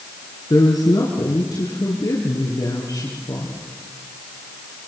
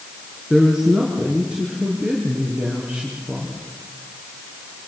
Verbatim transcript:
"There is nothing to forbid me now," she thought.